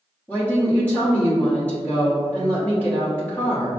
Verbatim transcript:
Why didn't you tell me you wanted to go, and let me get out the car?